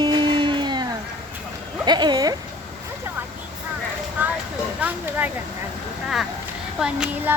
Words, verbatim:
เอ๊ะเอ๊ะสวัสดีค่ะก็ถือกล้องดูรายการกันค่ะวันนี้เรา